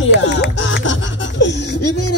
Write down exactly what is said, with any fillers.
Iya. Ini